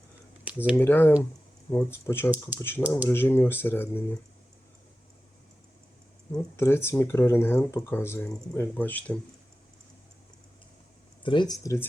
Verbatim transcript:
Заміряємо. От спочатку починаємо в режимі осереднення. От тридцять мікрорентген показуємо, як бачите. тридцять тридцять